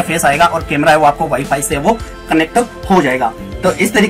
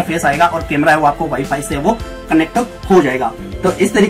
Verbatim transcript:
Face आएगा और camera है वो आपको वाईफाई से वो कनेक्ट हो जाएगा। तो इस तरीके